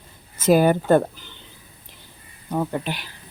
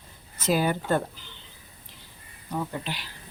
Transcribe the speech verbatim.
ചേർത്തത്. നോക്കട്ടെ,